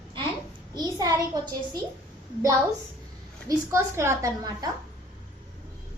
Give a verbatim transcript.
And ఈ శారీకి వచ్చేసి బ్లౌజ్ విస్కోస్ క్లాత్ అన్నమాట.